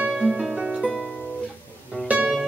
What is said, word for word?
(no speech)